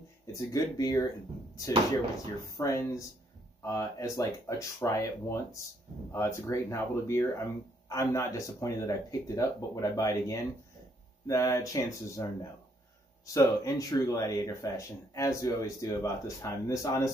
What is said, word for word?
It's a good beer to share with your friends uh, as like a try it once. Uh, it's a great novelty beer. I'm I'm not disappointed that I picked it up, but would I buy it again? The chances are no. So, in true Gladiator fashion, as we always do about this time, this honestly